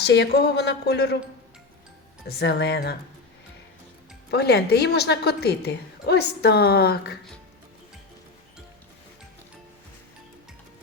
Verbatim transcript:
Ще якого вона кольору? Зелена. Погляньте, її можна котити. Ось так.